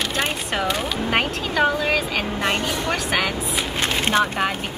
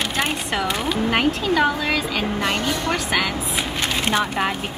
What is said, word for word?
Daiso, nineteen dollars and ninety-four cents. Not bad because